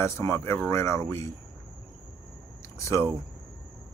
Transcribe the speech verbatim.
Last time I've ever ran out of weed. So